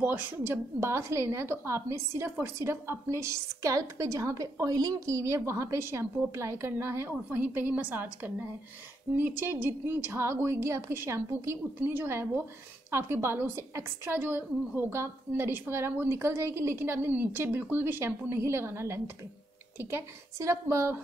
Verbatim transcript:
Wash जब bath लेना है तो आपने सिर्फ और सिर्फ अपने स्कैल्प पे जहाँ पे ऑयलिंग की हुई है वहाँ पे शैम्पू अप्लाई करना है और वहीं पे ही मसाज करना है। नीचे जितनी झाग होगी आपके शैम्पू की उतनी जो है वो आपके बालों से एक्स्ट्रा जो होगा नरिश वगैरह वो निकल जाएगी, लेकिन आपने नीचे बिल्कुल भी शैम्पू नहीं लगाना लेंथ पे, ठीक है। सिर्फ